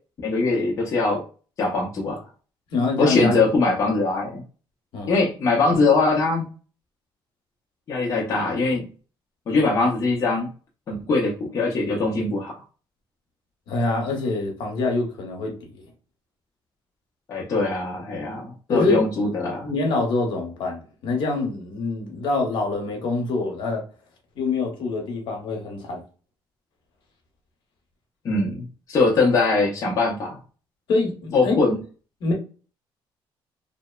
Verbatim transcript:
每个月都是要缴房租啊。我选择不买房子啊，嗯、因为买房子的话，它压力太大。因为我觉得买房子是一张很贵的股票，而且流动性不好。对啊，而且房价有可能会跌。哎，对啊，哎呀、啊，都是用租的啊。年老之后怎么办？那这样，嗯，到老了没工作，那又没有住的地方，会很惨。嗯，所以我正在想办法。对，我混没